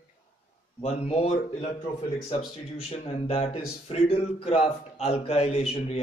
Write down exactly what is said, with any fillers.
one more electrophilic substitution, and that is Friedel-Crafts alkylation reaction.